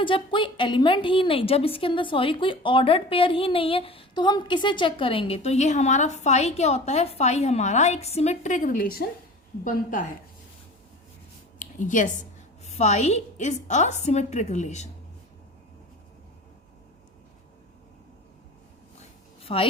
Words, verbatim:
जब कोई एलिमेंट ही नहीं, जब इसके अंदर सॉरी कोई ऑर्डर्ड पेयर ही नहीं है तो हम किसे चेक करेंगे? तो ये हमारा फाई क्या होता है? फाई हमारा एक सिमेट्रिक रिलेशन बनता है। Yes, phi is a symmetric relation. Phi